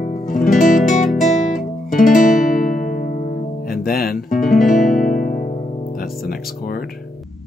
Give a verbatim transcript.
And then that's the next chord.